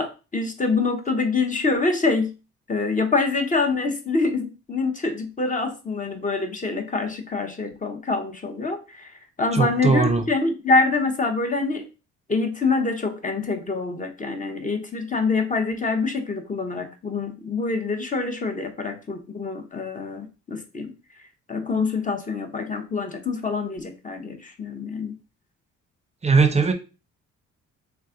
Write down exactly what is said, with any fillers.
işte bu noktada gelişiyor ve şey e, yapay zeka neslinin çocukları aslında hani böyle bir şeyle karşı karşıya kal- kalmış oluyor. Ben Çok zannediyorum ki doğru. hani ileride mesela böyle hani eğitime de çok entegre olacak. Yani hani eğitilirken de yapay zekayı bu şekilde kullanarak bunun bu verileri şöyle şöyle yaparak bu- bunu e, nasıl diyeyim e, konsültasyon yaparken kullanacaksınız falan diyecekler diye düşünüyorum yani. Evet, evet.